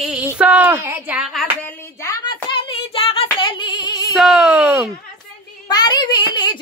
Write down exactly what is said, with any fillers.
So so